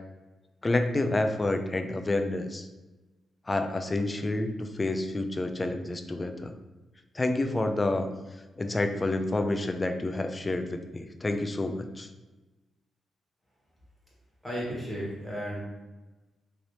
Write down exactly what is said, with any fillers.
Collective effort and awareness are essential to face future challenges together. Thank you for the insightful information that you have shared with me. Thank you so much. I appreciate and